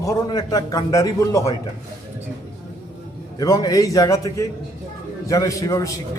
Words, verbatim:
ধরনের একটা কাণ্ডারি বললে হয় এটা, এবং এই জায়গা থেকে যেন সেভাবে শিক্ষা